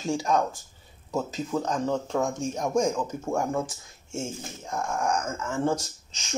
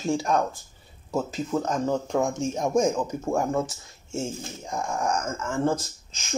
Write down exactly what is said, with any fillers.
played out, but people are not probably aware, or people are not uh, are not sure.